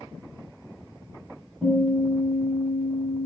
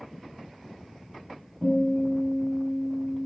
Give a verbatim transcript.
(no speech)